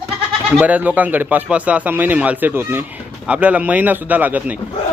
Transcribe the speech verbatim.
बऱ्याच लोकांकडे पाच पाच सहा सहा महिने माल सेट होत नाही, आपल्याला महिनासुद्धा लागत नाही.